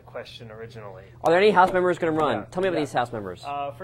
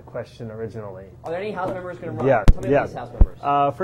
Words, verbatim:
question originally. Are there any house members going to run? Yeah. Tell me about yeah. these house members. Uh,